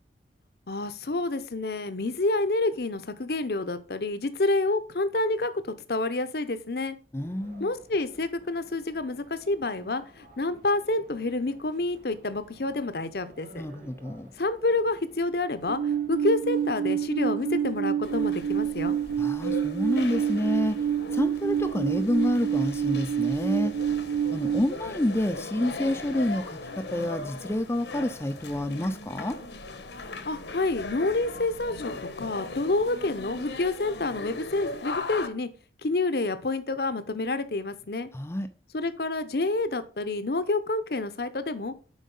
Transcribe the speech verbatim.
ああ、そうですね。水やエネルギーの削減量だったり、実例を簡単に書くと伝わりやすいですね。うーん。もし正確な数字が難しい場合は、何パーセント減る見込みといった目標でも大丈夫です。なるほど。サンプルが必要であれば、普及センターで資料を見せてもらうこともできますよ。ああ、そうなんですね。サンプルとか例文があると安心ですね。あの、オンラインで申請書類の書き方や実例がわかるサイトはありますか？あ、はい、農林水産省とか都道府県の普及センターのウェブセンウェブページに記入例やポイントがまとめられていますね。はい。それから ジェーエー だったり農業関係のサイトでも